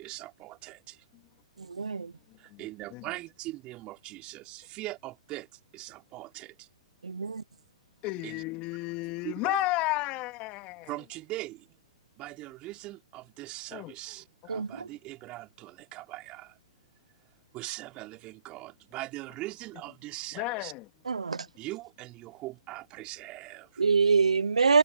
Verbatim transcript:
is aborted. Amen. In the Amen. Mighty name of Jesus, fear of death is aborted. Amen. Amen. From today, by the reason of this service, we serve a living God. By the reason of this service, you and your home are preserved. Amen.